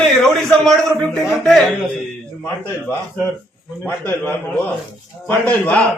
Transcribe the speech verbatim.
rowdyism ಮಾಡಿದ್ರು fifty fifty ಮಾಡ್ತಾ ಇಲ್ವಾ ಸರ್ ಮಾಡ್ತಾ ಇಲ್ವಾ ಮಾಡ್ತಾ ಇಲ್ವಾ